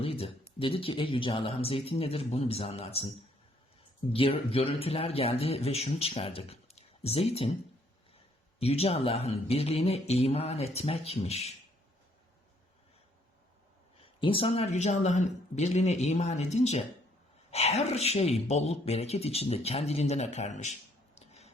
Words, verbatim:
Dedi ki ey Yüce Allah'ım zeytin nedir bunu bize anlatsın. Görüntüler geldi ve şunu çıkardık. Zeytin Yüce Allah'ın birliğine iman etmekmiş. İnsanlar Yüce Allah'ın birliğine iman edince her şey bolluk bereket içinde kendiliğinden akarmış.